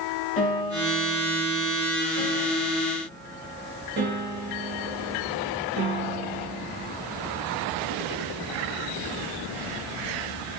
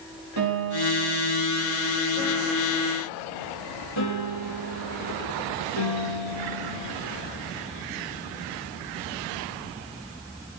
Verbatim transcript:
(no speech)